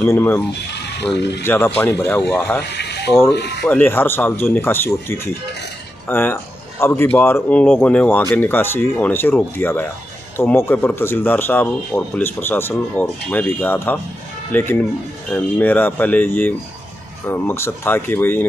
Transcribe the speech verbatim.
जमीन में ज़्यादा पानी भरा हुआ है और पहले हर साल जो निकासी होती थी अब की बार उन लोगों ने वहाँ के निकासी होने से रोक दिया गया। तो मौके पर तहसीलदार साहब और पुलिस प्रशासन और मैं भी गया था, लेकिन मेरा पहले ये मकसद था कि भाई